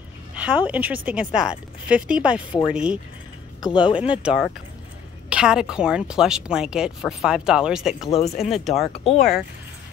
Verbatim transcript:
How interesting is that? fifty by forty, glow in the dark, Catacorn plush blanket for five dollars that glows in the dark, or